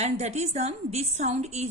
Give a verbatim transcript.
and that is done. This sound is